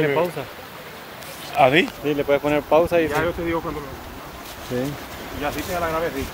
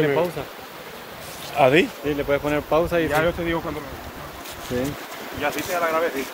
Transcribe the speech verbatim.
Dile pausa. ¿Ah, sí? Sí, le puedes poner pausa y... Ya lo he subido cuando... Sí. Y así te da la grave, sí.